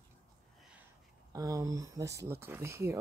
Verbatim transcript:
Um, let's look over here.